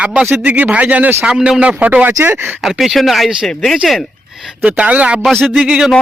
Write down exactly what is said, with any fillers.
আব্বাস সিদ্দিকী ভাইজানের সামনে ওনার ফটো আছে আর পেছনে আইএসএফ, দেখেছেন? তো তাহলে আব্বাস সিদ্দিকীকে